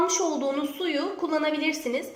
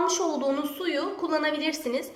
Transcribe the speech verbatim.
almış olduğunuz suyu kullanabilirsiniz.